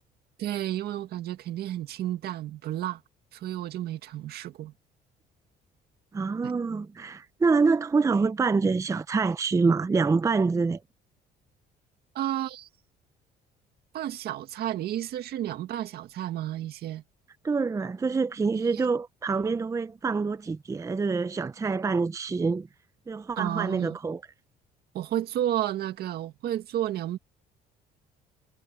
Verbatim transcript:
对，因为我感觉肯定很清淡不辣，所以我就没尝试过。哦，那那通常会拌着小菜吃嘛，凉拌之类。啊，拌小菜，你意思是凉拌小菜吗？一些？对对，就是平时就旁边都会放多几碟这个小菜拌着吃，就换换那个哦，口感。我会做那个，我会做凉